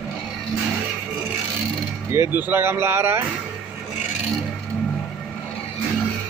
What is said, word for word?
ये दूसरा गमला आ रहा है।